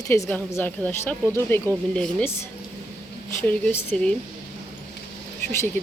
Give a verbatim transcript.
Tezgahımız arkadaşlar. Bodur ve goblinlerimiz. Şöyle göstereyim. Şu şekilde